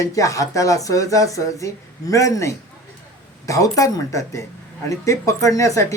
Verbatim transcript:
त्यांच्या हाताला सहजासहजी मिळत नाही, धावतात म्हणतात ते, आणि ते पकडण्यासाठी